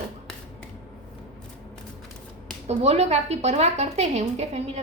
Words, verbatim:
तो वो लोग आपकी परवाह करते हैं, उनके फैमिली